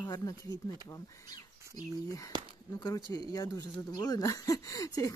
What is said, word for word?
гарно квітнуть вам. І, ну, коротше, я дуже задоволена цією